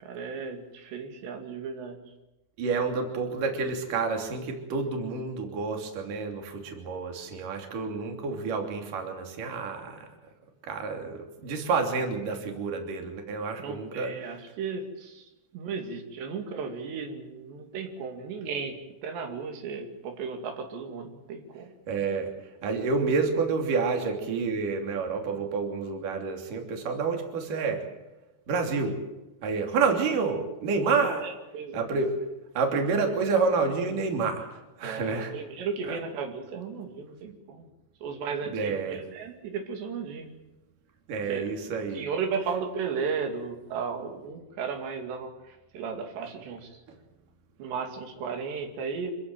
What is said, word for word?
O cara é diferenciado de verdade. E é um do- pouco daqueles caras assim que todo mundo gosta, né, no futebol assim. Eu acho que eu nunca ouvi alguém falando assim, ah, cara, desfazendo da figura dele, né? Eu acho que eu Não nunca. tem, acho que não existe. Eu nunca vi, não tem como. Ninguém, até na rua, você pode perguntar pra todo mundo, não tem como. Aí eu mesmo, quando eu viajo aqui na Europa, eu vou para alguns lugares assim, o pessoal, da onde que você é? Brasil. Aí, Ronaldinho, Neymar. Pois A, é. pri- a primeira coisa é Ronaldinho e Neymar. É, o primeiro que vem na cabeça é Ronaldinho, não tem como. São os mais antigos, Pelé e depois Ronaldinho. É Porque isso o aí. senhor vai falar do Pelé, do tal, um cara mais da, sei lá, da faixa de uns, no máximo uns quarenta aí,